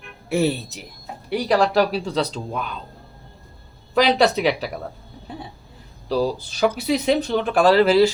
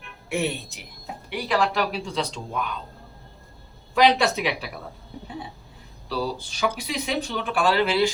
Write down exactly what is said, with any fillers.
এই যে এই কালারটাও কিন্তু জাস্ট ওয়াও, ফ্যান্টাস্টিক একটা কালার। হ্যাঁ, তো সব কিছুই সেম, শুধুমাত্র কালারের ভেরিয়েশন।